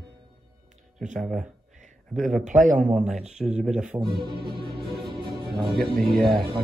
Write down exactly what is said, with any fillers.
Just have a, a bit of a play on one, like, just a bit of fun. And I'll get me, uh,